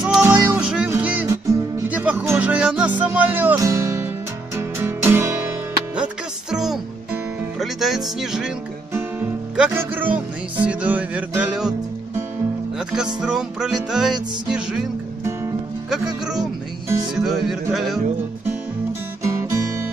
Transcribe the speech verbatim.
Словой ужимки, где похожая на самолет. Над костром пролетает снежинка, как огромный седой вертолет. Над костром пролетает снежинка, как огромный седой вертолет.